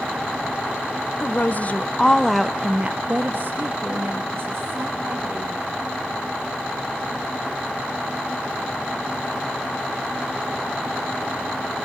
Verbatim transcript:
The roses are all out in that bed of sweet blooming. This is so lovely.